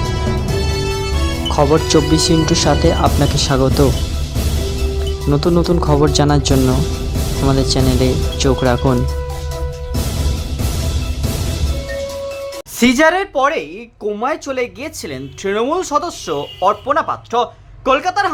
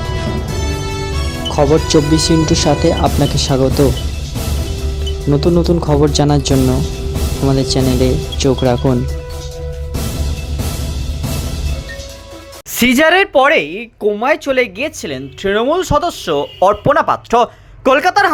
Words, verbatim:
খবর চব্বিশ ইন্টুর সাথে আপনাকে স্বাগত। নতুন নতুন খবর জানার জন্য আমাদের চ্যানেলে চোখ রাখুন। সিজারের পরেই কোমায় চলে গিয়েছিলেন তৃণমূল সদস্য অর্পণা পাত্র। কলকাতার